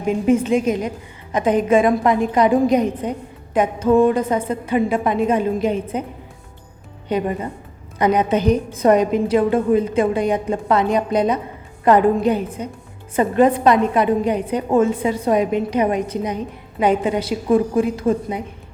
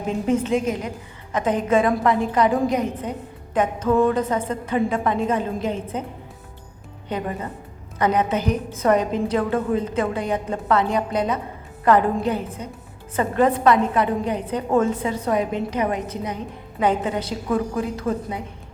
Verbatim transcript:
बिन भिजले गेलेत. आता हे गरम पाणी काढून घ्यायचं आहे. त्यात थोडंसं असं थंड पाणी घालून घ्यायचं आहे. हे बघा. आणि आता हे सोयाबीन जेवढं होईल तेवढं यातलं पाणी आपल्याला काढून घ्यायचं आहे. सगळंच पाणी काढून घ्यायचं आहे. ओलसर सोयाबीन ठेवायची नाही, नाहीतर अशी कुरकुरीत होत नाही.